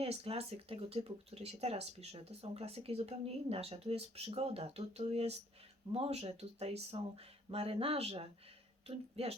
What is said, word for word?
jest klasyk tego typu, który się teraz pisze, to są klasyki zupełnie inne, a tu jest przygoda, tu, tu jest morze, tutaj są marynarze, tu, wiesz,